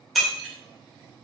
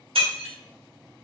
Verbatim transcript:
(no speech)